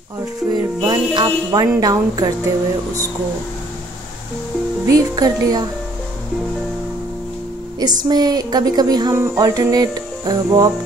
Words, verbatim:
और फिर one up one down करते हुए उसको वीव कर लिया। इसमें कभी कभी हम ऑल्टरनेट वॉर्प